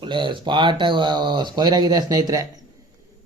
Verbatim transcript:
ಒಳ್ಳೆ ಸ್ಪಾಟಾಗಿ ಸ್ಕ್ವೈರ್ ಆಗಿದೆ ಸ್ನೇಹಿತರೆ.